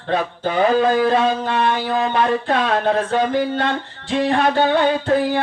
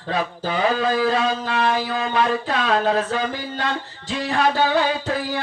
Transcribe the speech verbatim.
রক্ত লই রঙায় মার কানার জমিন নাম জিহাদ লাই